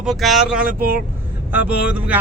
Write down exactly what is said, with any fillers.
അപ്പോൾ കാറിനാണിപ്പോൾ അപ്പോൾ നമുക്ക്